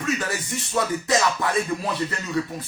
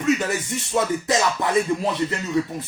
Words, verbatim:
plus dans les histoires de tel à parler de moi, je viens une réponse.